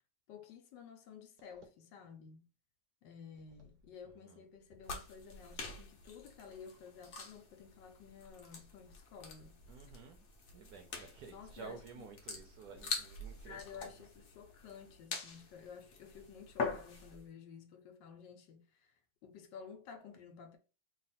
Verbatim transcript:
pouquíssima noção de selfie, sabe? É, e aí eu comecei a perceber uma coisa nela, tipo, que tudo que ela ia fazer, ela falou, não, eu tenho que falar com minha, com a psicóloga. Uhum. E bem, okay. Nossa, já ouvi muito isso em, em Cara, eu acho isso chocante, assim, eu, acho, eu fico muito chocada quando eu vejo isso, porque eu falo, gente, o psicólogo não tá cumprindo o papel